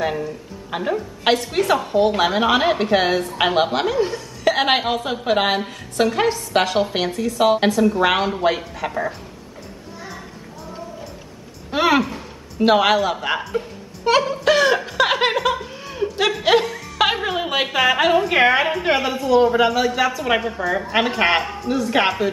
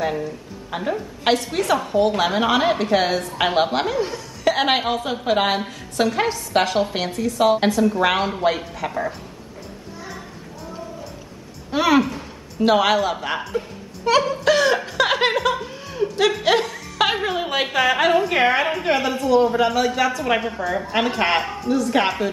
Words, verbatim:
then under. I squeezed a whole lemon on it because I love lemon. And I also put on some kind of special fancy salt and some ground white pepper. Mmm. No, I love that. I know. It, it, I really like that. I don't care. I don't care that it's a little overdone. Like, that's what I prefer. I'm a cat. This is cat food.